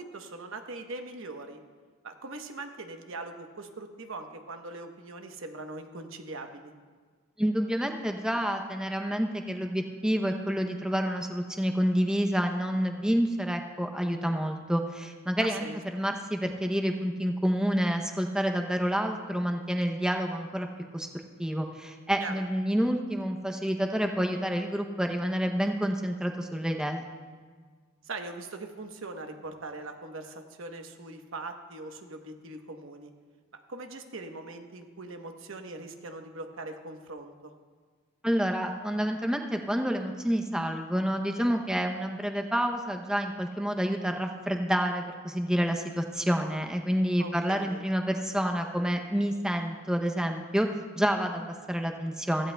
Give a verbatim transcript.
sono nate idee migliori. Ma come si mantiene il dialogo costruttivo anche quando le opinioni sembrano inconciliabili? Indubbiamente già tenere a mente che l'obiettivo è quello di trovare una soluzione condivisa e non vincere, ecco, aiuta molto. Ha Magari anche senso. fermarsi per chiarire i punti in comune e ascoltare davvero l'altro mantiene il dialogo ancora più costruttivo. E Chiaro. nel- in ultimo un facilitatore può aiutare il gruppo a rimanere ben concentrato sulle idee. Sai, ho visto che funziona riportare la conversazione sui fatti o sugli obiettivi comuni, ma come gestire i momenti in cui le emozioni rischiano di bloccare il confronto? Allora, fondamentalmente quando le emozioni salgono, diciamo che una breve pausa già in qualche modo aiuta a raffreddare, per così dire, la situazione e quindi Ok, parlare in prima persona come mi sento, ad esempio, già va ad abbassare la tensione.